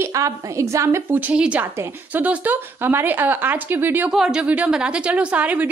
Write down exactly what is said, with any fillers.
आप एग्जाम में पूछे ही जाते हैं। सो दोस्तों हमारे आज के वीडियो को और जो वीडियो हम बनाते चलो सारे वीडियो